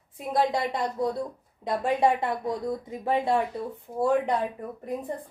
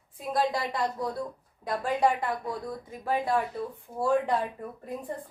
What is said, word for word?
single dot ಆಗ್ಬೋದು, double dot ಆಗ್ಬೋದು, triple dot, four dot, princess